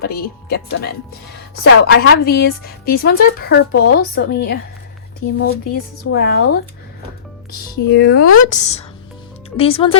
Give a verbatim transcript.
buddy gets them in. So I have these. These ones are purple, so let me demold these as well. Cute. These ones